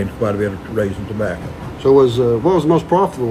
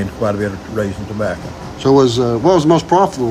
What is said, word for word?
and quite a bit of raising tobacco. So was uh, what was the most profitable